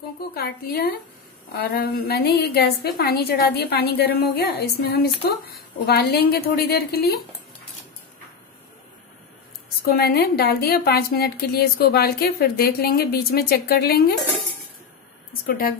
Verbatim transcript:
को काट लिया है और मैंने ये गैस पे पानी चढ़ा दिया। पानी गर्म हो गया, इसमें हम इसको उबाल लेंगे थोड़ी देर के लिए। इसको मैंने डाल दिया, पांच मिनट के लिए इसको उबाल के फिर देख लेंगे, बीच में चेक कर लेंगे। इसको ढक